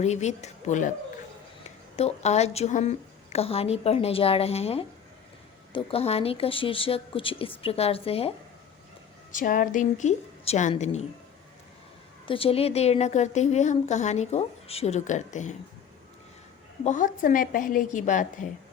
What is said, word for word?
With पुलक। तो आज जो हम कहानी पढ़ने जा रहे हैं, तो कहानी का शीर्षक कुछ इस प्रकार से है, चार दिन की चांदनी। तो चलिए देर न करते हुए हम कहानी को शुरू करते हैं। बहुत समय पहले की बात है।